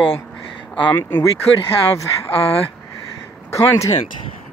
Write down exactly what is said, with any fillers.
Um, we could have uh, content